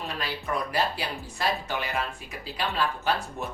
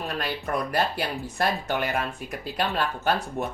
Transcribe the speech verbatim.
mengenai produk yang bisa ditoleransi ketika melakukan sebuah